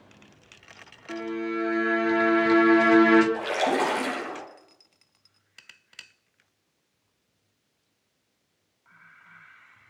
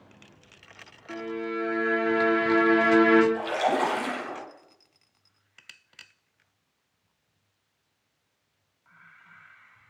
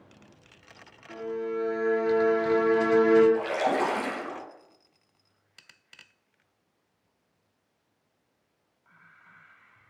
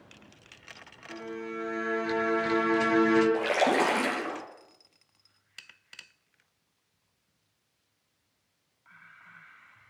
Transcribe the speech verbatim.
(no speech)